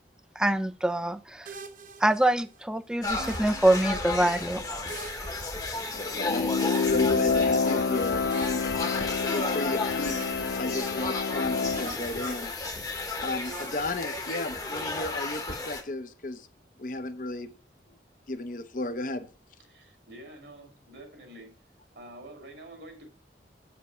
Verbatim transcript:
And uh, as I told you, discipline for me is the value. Um, Adonis, yeah, let me hear all your perspectives because we haven't really given you the floor. Go ahead. Yeah, no, definitely. Uh, well, right now I'm going to